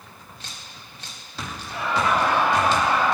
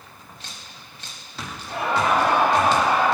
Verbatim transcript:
(no speech)